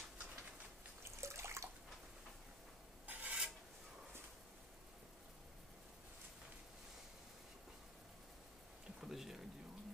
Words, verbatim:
Podожди, где он?